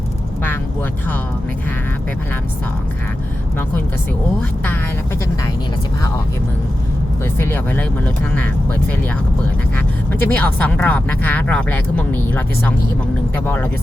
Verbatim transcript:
บางบัวทองนะคะไปพระรามสองค่ะบางคนก็สิโอ้ตายแล้วไปจังไหนนี่เราจะพาออกเองมึงเปิดไฟเลี้ยวไว้เลยมันรถข้างหน้าเปิดไฟเลี้ยวเขาก็เปิดนะคะมันจะมีออกสองรอบนะคะรอบแรกคือมองหนีรอบที่สองอีกมองหนึ่งแต่บอลเราจะ